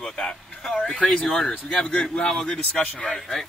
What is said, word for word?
about that. All right. The crazy orders. We can have a good we'll have a good discussion about it, right?